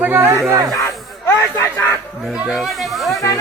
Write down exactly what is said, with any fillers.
বন্ধুরা